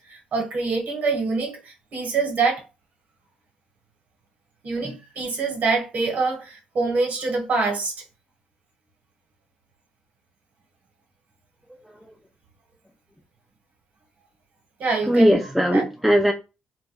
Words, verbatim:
or creating a unique pieces that unique pieces that pay a homage to the past. Yeah, you can Yes, um, that. as I